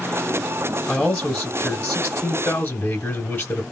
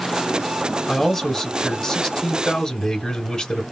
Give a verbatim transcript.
I also secured sixteen thousand acres of which the